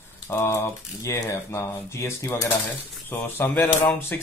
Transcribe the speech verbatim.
आ, ये है अपना जीएसटी वगैरह है, सो समवेयर अराउंड सिक्स